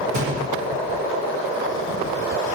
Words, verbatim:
(no speech)